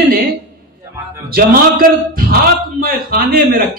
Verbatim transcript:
ने जमाकर थाक मैं खाने में रखे।